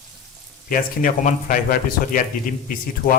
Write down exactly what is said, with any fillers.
পিঁয়াজখিনি অকণমান ফ্ৰাই হোৱাৰ পিছত ইয়াত দি দিম পিচি থোৱা